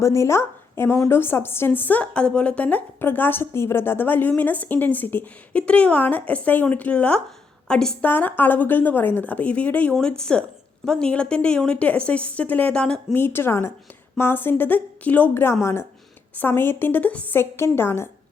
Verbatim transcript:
താപനില, amount of substance, അതുപോലെ തന്നെ പ്രകാശ തീവ്രത അഥവാ ലൂമിനസ് ഇൻറ്റൻസിറ്റി. ഇത്രയുമാണ് എസ് ഐ യൂണിറ്റിലുള്ള അടിസ്ഥാന അളവുകൾ എന്ന് പറയുന്നത്. അപ്പോൾ ഇവയുടെ യൂണിറ്റ്സ്, അപ്പോൾ നീളത്തിൻ്റെ യൂണിറ്റ് എസ് ഐ സിസ്റ്റത്തിലേതാണ്? മീറ്ററാണ്. മാസിൻ്റെത് കിലോഗ്രാം ആണ്. സമയത്തിൻ്റെത് സെക്കൻഡാണ്.